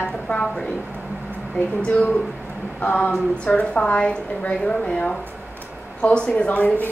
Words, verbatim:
at the property. They can do um, certified and regular mail. Posting is only to be